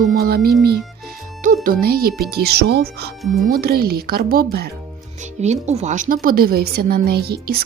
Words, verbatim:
думала Мімі. Тут до неї підійшов мудрий лікар Бобер. Він уважно подивився на неї і сказав: